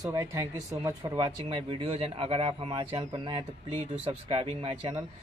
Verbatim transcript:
So guys, thank you so much for watching my videos and अगर आप हमारे channel पर नए हैं तो please do subscribing my channel.